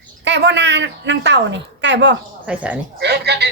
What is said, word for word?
ไก่บ่นานางเต่านี่ไก่บ่ใส่ใส่นี่